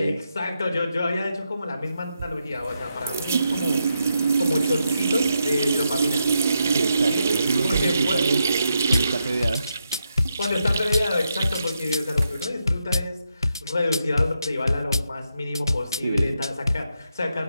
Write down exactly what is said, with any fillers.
Exacto, yo, yo había hecho como la misma analogía, o sea, para mí como, como chocitos de dopamina. Porque cuando, cuando está peleado, exacto, porque o sea, lo que uno disfruta es reducir al rival a lo más mínimo posible, tal, sacar, sacar